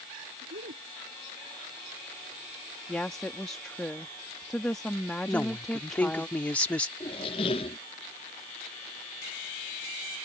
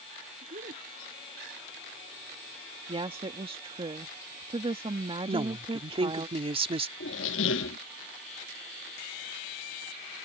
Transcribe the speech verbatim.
Yes, it was true. To this imaginative no one can child, think of me as Miss